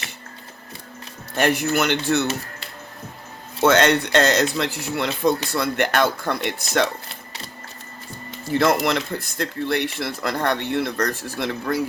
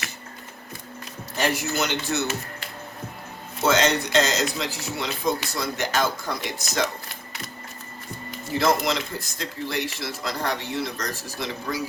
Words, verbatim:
as you want to do, or as, as much as you want to focus on the outcome itself. You don't want to put stipulations on how the universe is going to bring